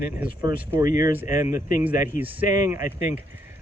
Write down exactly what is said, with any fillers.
in his first four years, and the things that he's saying, I think